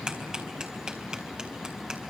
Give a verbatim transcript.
(no speech)